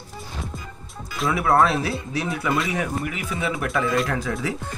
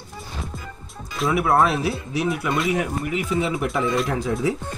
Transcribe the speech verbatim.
చూడండి ఇప్పుడు ఆన్ అయింది. దీన్ని ఇట్లా మిడిల్ మిడిల్ ఫింగర్ని పెట్టాలి రైట్ హ్యాండ్ సైడ్ది.